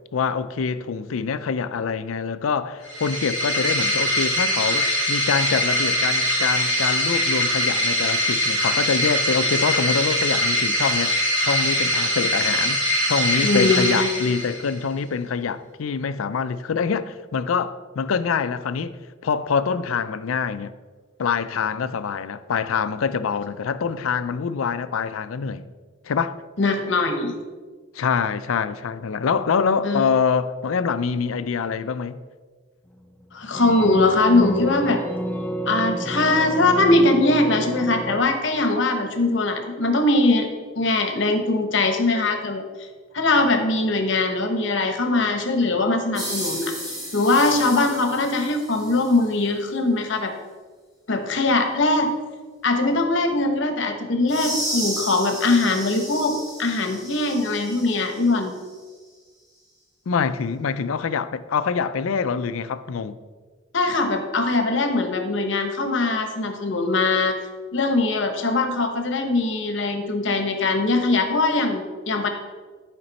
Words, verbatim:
ว่าโอเคถุงสีเนี่ยขยะอะไรไงแล้วก็คนเก็บก็จะได้เหมือนกับโอเคถ้าเขามีการจัดระเบียบการการการรวบรวมขยะในแต่ละจุดเนี่ยเขาก็จะแยกเป็นโอเคเพราะสมมติว่าโลกขยะมีสี่ช่องเนี่ยช่องนี้เป็นอาเศษอาหารช่องนี้อืเป็นขยะมรีไซเคิลช่องนี้เป็นขยะที่ไม่สามารถรีไซเคิลได้เงี้ยมันก็มันก็ง่ายแล้วคราวนี้พอพอต้นทางมันง่ายเนี่ยปลายทางก็สบายแล้วปลายทางมันก็จะเบาหน่อยแต่ถ้าต้นทางมันวุ่นวายนะปลายทางก็เหนื่อยใช่ปะ หนักหน่อยใช่ใช่ใช่นั่นแหละแล้วแล้วแล้วเอเอออน้องแอมล่ะมีมีไอเดียอะไรบ้างไหมของหนูเหรอคะหนูคิดว่าแบบอ่าถ้าถ้าถ้ามีการแยกแล้วใช่ไหมคะแต่ว่าก็ยังว่าแบบชุมชนอ่ะมันต้องมีแง่แรงจูงใจใช่ไหมคะกับถ้าเราแบบมีหน่วยงานหรือว่ามีอะไรเข้ามาช่วยเหลือว่ามาสนับสนุนอ่ะหนูว่าชาวบ้านเขาก็น่าจะให้ความร่วมมือเยอะขึ้นไหมคะแบบแบบขยะแลกอาจจะไม่ต้องแลกเงินก็ได้แต่อาจจะเป็นแลกสิ่งของแบบอาหารบริโภคอาหารแห้งอะไรพวกเนี้ยพี่บอล หมายถึงหมายถึงเอาขยะไปเอาขยะไปแลกเหรอหรือไงครับงงใช่ค่ะแบบเอาขยะไปแลกเหมือนแบบหน่วยงานเข้ามาสนับสนุนมาเรื่องนี้แบบชาวบ้านเขาก็จะได้มีแรงจูงใจในการแยกขยะเพราะว่าอย่างอย่าง